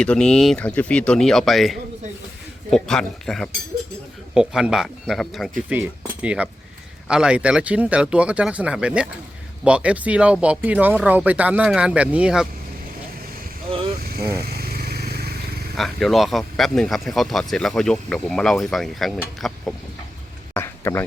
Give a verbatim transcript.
ตัวนี้ถังจิฟฟี่ตัวนี้เอาไปหกพันนะครับหกพันบาทนะครับถังจิฟฟี่นี่ครับอะไรแต่ละชิ้นแต่ละตัวก็จะลักษณะแบบเนี้ยบอก เอฟ ซี เราบอกพี่น้องเราไปตามหน้างานแบบนี้ครับอืมอ่ะเดี๋ยวรอเขาแป๊บหนึ่งครับให้เขาถอดเสร็จแล้วเขายกเดี๋ยวผมมาเล่าให้ฟังอีกครั้งหนึ่งครับผมอ่ะกำลัง